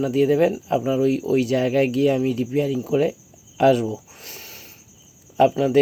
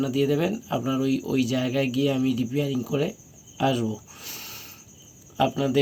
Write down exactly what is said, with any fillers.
দিয়ে দেবেন। আপনার ওই ওই জায়গায় গিয়ে আমি রিপেয়ারিং করে আসবো। আপনাদের